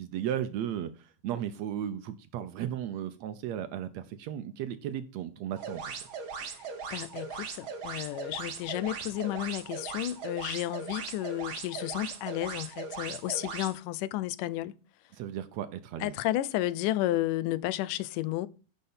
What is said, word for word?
qui se dégage de, heu: «Non mais il faut faut qu'il parle vraiment, heu, français à la à la perfection». Quelle est quelle est ton ton attente, en fait? Bah, écoute, heu, je m'étais jamais posé moi-même la question. Heu, j'ai envie que qu'il se sente à l'aise, en fait, heu, aussi bien en français qu'en espagnol. Ça veut dire quoi être à l'aise? Être à l'aise, ça veut dire, heu, ne pas chercher ses mots,